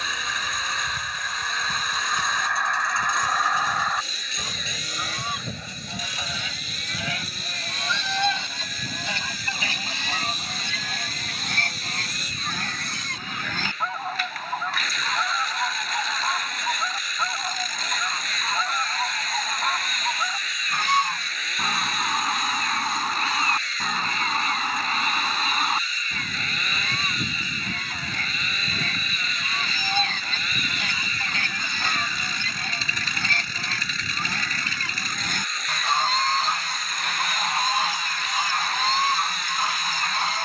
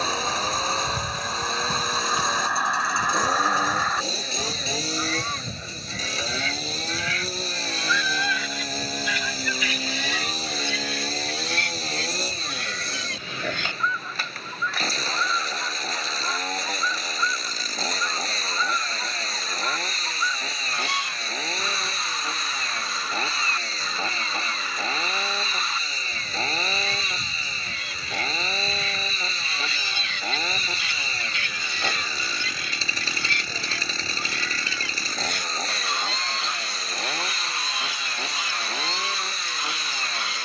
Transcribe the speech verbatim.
(no speech)